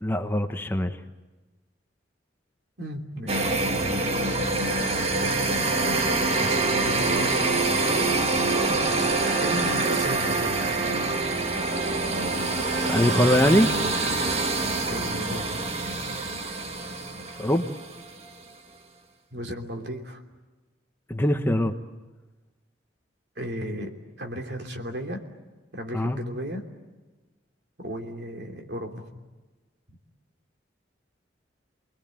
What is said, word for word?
لا غلط، الشمالي. مم. أي قارة يعني؟ أوروبا. جزر المالديف. اديني اختيارات. إيه، أمريكا الشمالية، أمريكا اه الجنوبية، وأوروبا.